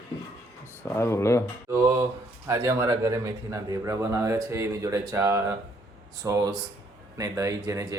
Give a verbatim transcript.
સારું લે. તો આજે અમારા ઘરે મેથીના ઢેબરા બનાવ્યા છે, એની જોડે ચા, સોસ ને દહીં જેને જે